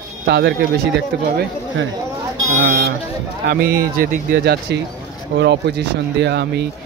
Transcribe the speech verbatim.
তাদেরকে বেশি দেখতে পাবে। হ্যাঁ, আমি যেদিক দিয়ে যাচ্ছি ওর অপোজিশন দিয়ে আমি